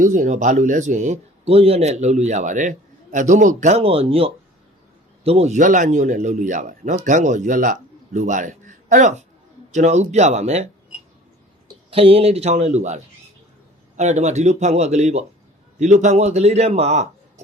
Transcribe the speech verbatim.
ဆိုရင်တော့ဘာလို့လဲဆိုရင်ကွန်ရွက်နဲ့လှုပ်လို့ရပါတယ်အဲသို့မဟုတ်ဂန်းကောင်ညွတ်သို့မဟုတ်ရွက်လာညွတ်နဲ့လှုပ်လို့ရပါတယ်နော်ဂန်းကောင်ရွက်လာလိုပါတယ်အဲ့တော့ကျွန်တော်ဥပြပါမယ်ခရင်လေးတစ်ချောင်းလေးလိုပါတယ်အဲ့တော့ဒီမှာဒီလိုဖန်ခွက်ကလေးပေါ့ဒီလိုဖန်ခွက်ကလေးထဲမှာ